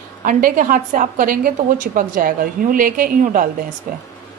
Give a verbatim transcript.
अंडे के हाथ से आप करेंगे तो वो चिपक जाएगा। यूँ लेके यूँ डाल दें इस पर,